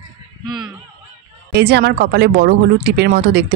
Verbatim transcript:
হুম এই যে আমার কপালে বড় হলুদ টিপের মতো দেখতে